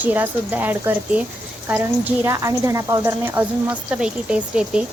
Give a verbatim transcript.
जिरासुद्धा add करते, कारण जिरा आणि धना पावडरने अजून मस्तपैकी टेस्ट येते.